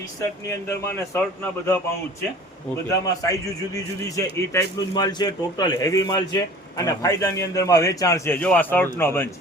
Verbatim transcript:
T shirt ની અંદર માં ને શર્ટ ના બધા પાઉચ છે, બધામાં સાઈઝ જુદી જુદી છે. એ ટાઈપ નું જ માલ છે, ટોટલ હેવી માલ છે અને ફાયદા ની અંદર માં વેચાણ છે. જો આ શર્ટ નો બંચ